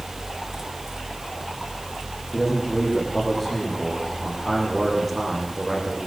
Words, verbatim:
He doesn't believe that public swimming pools on prime Oregon time will regularly